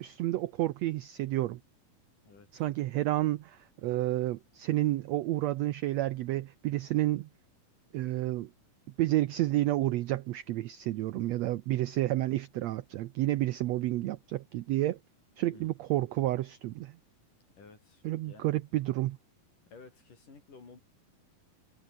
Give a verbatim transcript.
üstümde o korkuyu hissediyorum. Evet. Sanki her an e, senin o uğradığın şeyler gibi birisinin e, beceriksizliğine uğrayacakmış gibi hissediyorum. Ya da birisi hemen iftira atacak, yine birisi mobbing yapacak ki diye Hı sürekli bir hı. korku var üstümde. Evet. Böyle Yani garip bir durum. evet, kesinlikle o mob